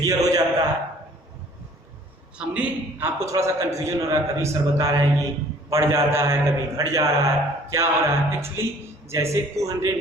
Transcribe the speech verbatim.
Clear हो जाता है। हमने आपको थोड़ा सा कंफ्यूजन हो रहा है, कभी सर बता रहे हैं कि बढ़ जाता है, कभी घट जा रहा है, क्या हो रहा है। एक्चुअली जैसे टू हंड्रेड